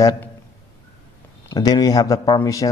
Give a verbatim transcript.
that then we have the permission